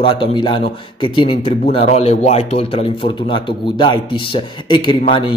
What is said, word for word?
a Milano, che tiene in tribuna Rolle White oltre all'infortunato Gudaitis e che rimane